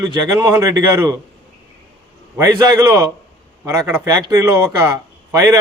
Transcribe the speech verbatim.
జగన్మోహన్ రెడ్డి గారు వైజాగ్లో మరి అక్కడ ఫ్యాక్టరీలో ఒక ఫైర్